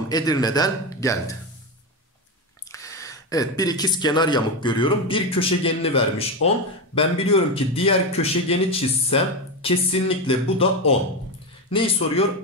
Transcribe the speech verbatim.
Edirne'den geldi. Evet, bir ikizkenar yamuk görüyorum. Bir köşegenini vermiş on. Ben biliyorum ki diğer köşegeni çizsem kesinlikle bu da on. Neyi soruyor?